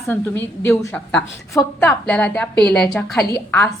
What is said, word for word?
आसन तुम्ही देऊ शकता. फक्त आपल्याला त्या पेल्याच्या खाली आसन